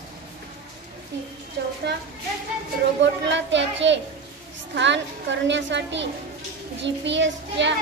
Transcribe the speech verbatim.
चौथा, रोबोटला त्याचे स्थान करण्यासाठी जी पी एसच्या